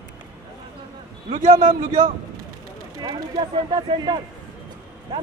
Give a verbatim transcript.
Lugia ma'am, Lugia. Lugia center, center.